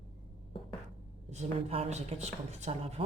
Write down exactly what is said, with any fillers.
J'ai même pas, j'ai quelque chose comme ça là-bas.